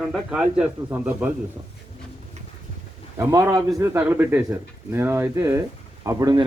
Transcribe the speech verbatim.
Call చేస్తున్న సందర్భాలు చూసాం. ఎంఆర్ఓ ఆఫీస్లో తగలబెట్టేశారు. నేను అయితే అప్పుడు